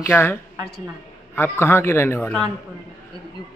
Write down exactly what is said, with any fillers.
क्या है? अर्चना। आप कहाँ के रहने वाले हैं? कानपुर।